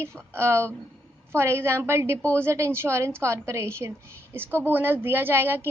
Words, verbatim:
if uh, for example deposit insurance corporation, इसको bonus दिया जाएगा कि